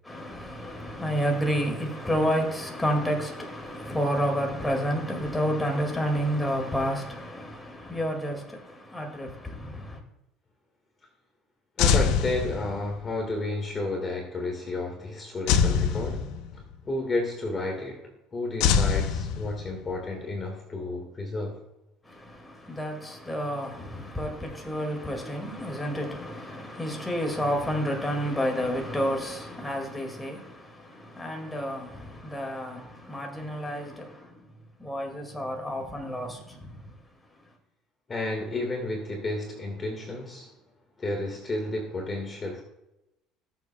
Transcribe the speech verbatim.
I agree. It provides context for our present. Without understanding the past, we are just adrift. But then, uh, how do we ensure the accuracy of the historical record? Who gets to write it? Who decides what's important enough to preserve? That's the perpetual question, isn't it? History is often written by the victors, as they say, and uh, the marginalized voices are often lost. And even with the best intentions, there is still the potential